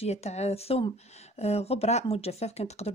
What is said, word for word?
تاع ثوم غبره مجفف كنت تقدروا